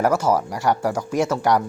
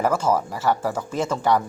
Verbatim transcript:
แล้วก็ถอนนะครับแต่ดอกเบี้ยตรงกลาง